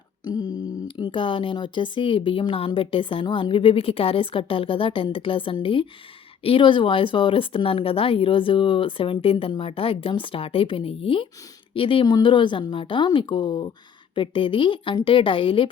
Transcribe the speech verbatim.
హ్మ్. ఇంకా నేనొచ్చేసి బియ్యం నానబెట్టేసాను. అన్వి బేబీకి క్యారేజ్ కట్టాలి కదా! టెన్త్ క్లాస్ అండి. ఈరోజు వాయిస్ ఓవర్ ఇస్తున్నాను గదా! ఈరోజు సెవెంటీన్త్ అనమాట. Exams start అయిపోయినియి. ఇది ముందు రోజనమాట మీకు పెట్టేది. అంటే డైలీ